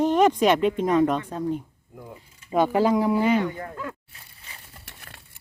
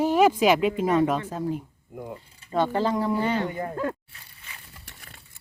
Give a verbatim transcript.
แซ่บแซ่บด้วยพี่น้องดอกซ้ำนี่ดอกกำลังงามๆ